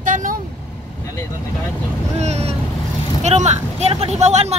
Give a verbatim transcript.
Tanom. Dali man may kahadto. Mm. Pero ma, dira pud hibawaan